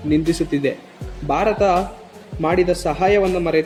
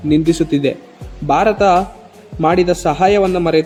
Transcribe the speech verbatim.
ನಿಂದಿಸುತ್ತಿದೆ. ಭಾರತ ಮಾಡಿದ ಸಹಾಯವನ್ನು ಮರೆತು